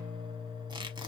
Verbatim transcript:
(no speech)